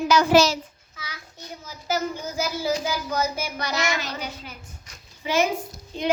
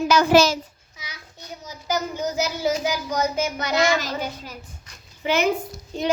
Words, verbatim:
friends ఇది మొత్తం loser loser బోల్తే banana అయితే ఫ్రెండ్స్ ఫ్రెండ్స్